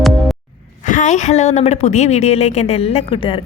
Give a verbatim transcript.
hi hello, നമ്മുടെ പുതിയ വീഡിയോയിലേക്ക് എൻ്റെ എല്ലാ കൂട്ടുകാർക്കും